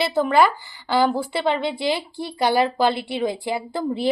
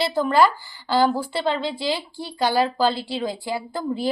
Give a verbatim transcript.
তোমরা বুঝতে পারবে যে কি কালার কোয়ালিটি রয়েছে, একদম রিয়েল